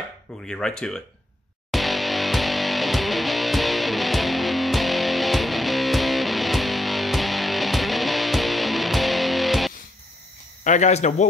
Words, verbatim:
We're going to get right to it. All right, guys, now what